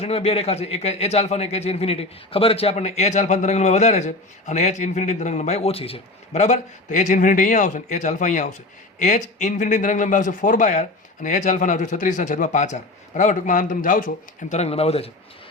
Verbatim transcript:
શ્રેણીમાં બે રેખા છે, એક એચ આલ્ફા અને એક એચ ઇન્ફિનિટી. ખબર જ છે આપણને એચ આલ્ફા તરંગલંબાઈ વધારે છે અને એચ ઇન્ફિનિટી તરંગલંબાઈ ઓછી છે, બરાબર. તો એચ ઇન્ફિનિટી અહીંયા આવશે, એચ આલ્ફા અહીંયા આવશે. એચ ઇન્ફિનિટી તરંગલંબાઈ આવશે ફોર બાય આર અને એચ આલ્ફાના આવશે છત્રીસના છેદમાં પાંચ આર, બરાબર. ટૂંકમાં આમ તમે જાઓ છો એમ તરંગલંબાઈ વધે છે.